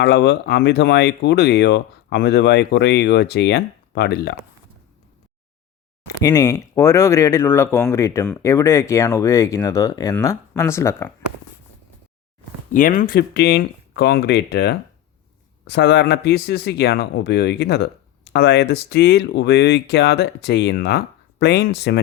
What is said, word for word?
അളവ് അമിതമായി കൂടുകയോ അമിതമായി കുറയുകയോ ചെയ്യാൻ പാടില്ല. ഇനി ഓരോ ഗ്രേഡിലുള്ള കോൺക്രീറ്റും എവിടെയൊക്കെയാണ് ഉപയോഗിക്കുന്നത് എന്ന് മനസ്സിലാക്കാം. എം ഫിഫ്റ്റീൻ കോൺക്രീറ്റ് സാധാരണ പി സി സിക്കാണ് ഉപയോഗിക്കുന്നത്. അതായത് സ്റ്റീൽ ഉപയോഗിക്കാതെ ചെയ്യുന്ന പ്ലെയിൻ സിമെൻറ്റ്